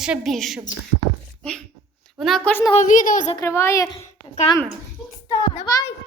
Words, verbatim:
ще більше. Вона кожного відео закриває камеру. Давай!